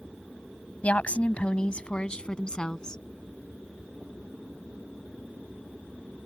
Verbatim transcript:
The oxen and ponies foraged for themselves.